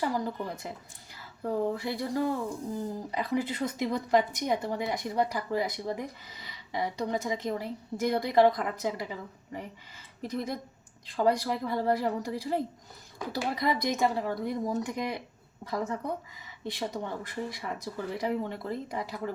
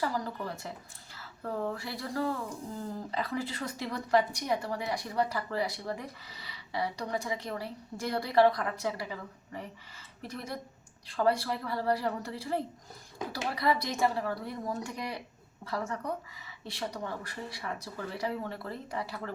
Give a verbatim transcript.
সামান্য কমেছে। তো সেই জন্য এখন একটু স্বস্তি বোধ পাচ্ছি, আর তোমাদের আশীর্বাদ, ঠাকুরের আশীর্বাদে। তোমরা ছাড়া কেউ নেই, যে যতই কারো খারাপ চাক না কেন, মানে পৃথিবীতে সবাই সবাইকে ভালোবাসে এমন তো কিছু নেই। তো তোমার খারাপ যেই চাক না কেন, তুমি যদি মন থেকে ভালো থাকো, ঈশ্বর তোমার অবশ্যই সাহায্য করবে, এটা আমি মনে করি। তার ঠাকুরের